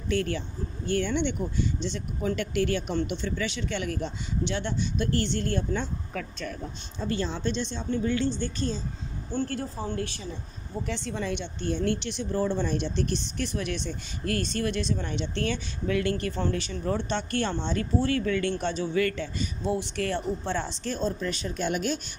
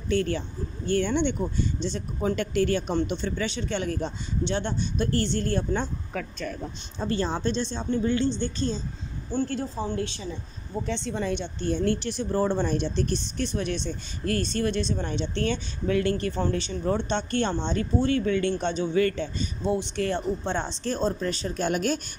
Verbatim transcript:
Area, ये है ना, देखो जैसे कॉन्टैक्ट एरिया कम तो फिर प्रेशर क्या लगेगा ज़्यादा, तो इजीली अपना कट जाएगा। अब यहाँ पे जैसे आपने बिल्डिंग्स देखी हैं, उनकी जो फाउंडेशन है वो कैसी बनाई जाती है, नीचे से ब्रॉड बनाई जाती है। किस किस वजह से, ये इसी वजह से बनाई जाती हैं बिल्डिंग की फाउंडेशन ब्रॉड, ताकि हमारी पूरी बिल्डिंग का जो वेट है वो उसके ऊपर आ सके और प्रेशर क्या लगे